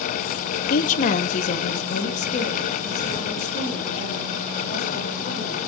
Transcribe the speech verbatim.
Each man sees only his own experience and extended.